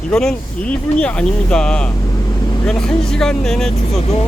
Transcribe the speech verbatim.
이거는 일 분이 아닙니다. 이건 한 시간 내내 주셔도